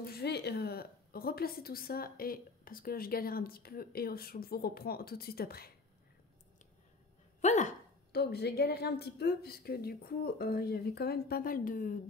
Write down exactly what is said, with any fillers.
Je vais euh, replacer tout ça et parce que là je galère un petit peu et je vous reprends tout de suite après. Voilà, donc j'ai galéré un petit peu puisque du coup il euh, y avait quand même pas mal de,